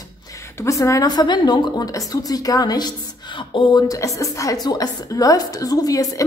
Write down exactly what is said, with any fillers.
Du bist in einer Verbindung und es tut sich gar nichts und es ist halt so, es läuft so, wie es immer